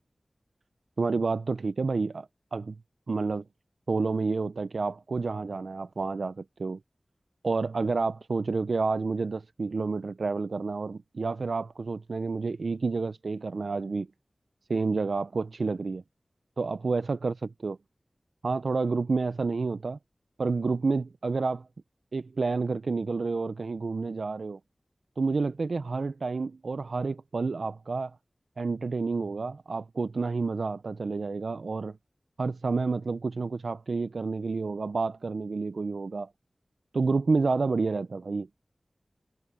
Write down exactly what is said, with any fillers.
तुम्हारी बात तो ठीक है भाई। अ- अग मतलब सोलो में ये होता है कि आपको जहाँ जाना है आप वहाँ जा सकते हो। और अगर आप सोच रहे हो कि आज मुझे दस किलोमीटर ट्रैवल करना है, और या फिर आपको सोचना है कि मुझे एक ही जगह स्टे करना है आज भी, सेम जगह आपको अच्छी लग रही है, तो आप वो ऐसा कर सकते हो। हाँ, थोड़ा ग्रुप में ऐसा नहीं होता, पर ग्रुप में अगर आप एक प्लान करके निकल रहे हो और कहीं घूमने जा रहे हो, तो मुझे लगता है कि हर टाइम और हर एक पल आपका एंटरटेनिंग होगा, आपको उतना ही मज़ा आता चले जाएगा। और हर समय मतलब कुछ ना कुछ आपके ये करने के लिए होगा, बात करने के लिए कोई होगा। तो ग्रुप में ज़्यादा बढ़िया रहता है भाई।